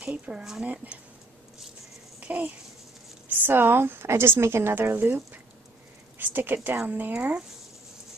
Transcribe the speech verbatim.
paper on it. Okay, so I just make another loop, stick it down there,